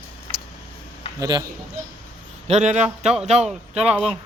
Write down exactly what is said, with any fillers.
เดี๋ยวเดี๋ยวเดี๋ยวเดี๋ยวเจ้าเจ้าเจ้าเลาะเบิ่ง